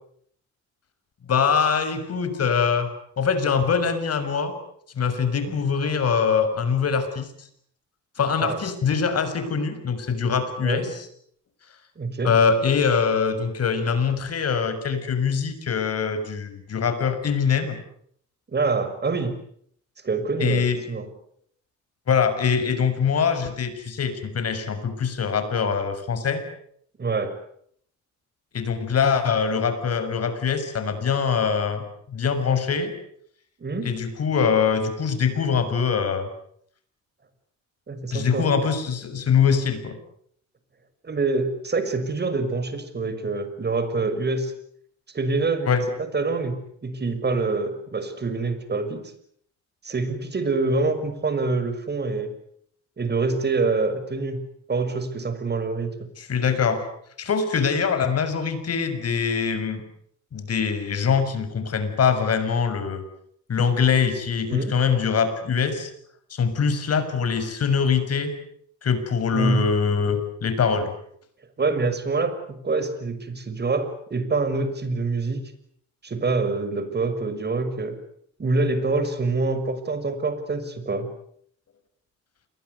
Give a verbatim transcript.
Bah, écoute, heu, en fait, j'ai un bon ami à moi qui m'a fait découvrir, heu, un nouvel artiste. Enfin, un Ah, artiste déjà assez connu, donc c'est du rap U S. OK. Heu et heu, donc heu, il m'a montré, heu, quelques musiques, heu, du du rappeur Eminem Ah! Ah oui, c'est quand même connu, ouais, effectivement. et voilà et et donc moi, j'étais tu sais, tu me connais, je suis un peu plus, heu, rappeur, heu, français Ouais. et donc là, heu, le rap, heu, le rap U S, ça m'a bien, heu, bien branché et Mmh. du coup, heu, du coup, je découvre un peu, heu, Ouais, c'est je sympa. découvre un peu ce ce ce nouveau style, quoi. Ah mais c'est vrai que c'est plus dur d'être branché, je trouve, avec, heu, le rap, heu, U S. Parce que déjà, quand c'est pas Ouais, ta langue et qu'ils parlent, heu, bah, surtout Eminem qui parle vite, c'est compliqué de vraiment comprendre, heu, le fond et et de rester, heu, tenu par autre chose que simplement le rythme. je suis d'accord. Je pense que d'ailleurs la majorité des, mmh, des gens qui ne comprennent pas vraiment le l'anglais et qui écoutent quand même Mmh. du rap U S sont plus là pour les sonorités que pour Mmh. le les paroles. Ouais, mais à ce moment-là, pourquoi est-ce qu'ils écoutent du rap et pas un autre type de musique? Je sais pas, heu, de la pop, heu, du rock, heu, où là les paroles sont moins importantes encore peut-être? Je sais pas.